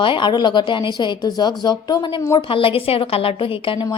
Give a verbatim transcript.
হয় আৰু লগতে আনিছো এইটো জগ জগটো মানে মোৰ ভাল লাগিছে আৰু কালাৰটো সেই কাৰণে মই